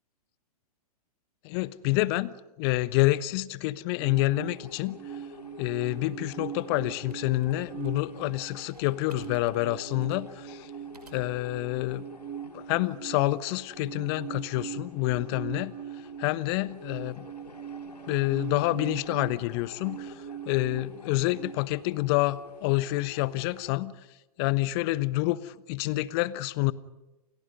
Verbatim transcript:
Evet, bir de ben e, gereksiz tüketimi engellemek için e, bir püf nokta paylaşayım seninle. Bunu hani sık sık yapıyoruz beraber aslında. E, Hem sağlıksız tüketimden kaçıyorsun bu yöntemle, hem de e, e, daha bilinçli hale geliyorsun. E, Özellikle paketli gıda alışveriş yapacaksan, yani şöyle bir durup içindekiler kısmını